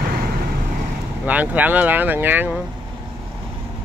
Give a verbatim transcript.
Làm khăn là là ngang